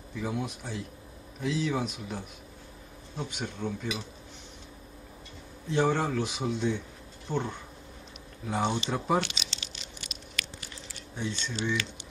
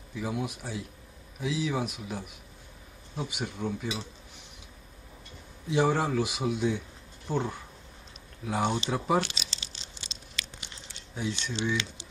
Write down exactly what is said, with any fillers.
digamos ahí, ahí iban soldados. No, pues se rompieron. Y ahora los soldé por la otra parte. Ahí se ve